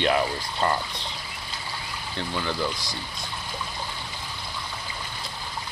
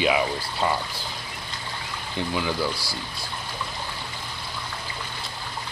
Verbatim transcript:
hours tops in one of those seats.